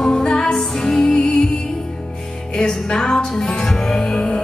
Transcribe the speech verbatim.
All I see is mountain.